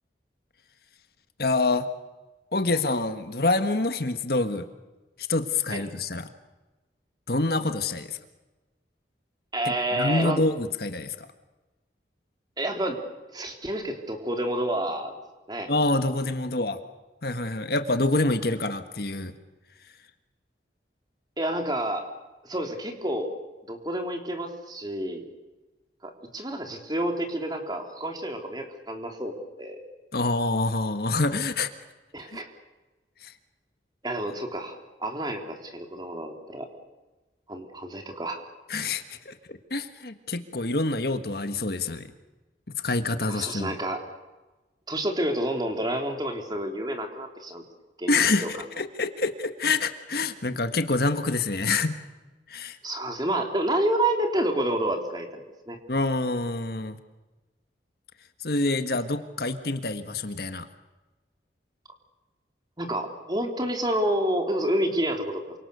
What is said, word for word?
いやー、オーケーさん、ドラえもんの秘密道具、一つ使えるとしたら、どんなことしたいですか？てか、何えー、まあ、の道具使いたいですか？やっぱ、好きですけど、どこでもドアですね。ああー、どこでもドア。はいはいはい。やっぱどこでも行けるからっていう。いや、なんか、そうですね。結構、どこでも行けますし、なんか一番なんか実用的で、なんか、他の人になんか迷惑かかんなそうなので。ああ、いや、でも、そうか。危ないのか、確かにどこでもドアだったら。犯、犯罪とか。結構いろんな用途はありそうですよね。使い方まあ、そうですね。としても。なんか、年取ってくるとどんどんドラえもんとかにそういう夢なくなってきちゃうんですよ。現実を考えると。なんか結構残酷ですね。そうですね。まあ、でも何もないんだったらどこでもドア使いたいですね。うーん。それで、じゃあどっか行ってみたい場所みたいな。なんか、本当にその、でも海きれいなところとか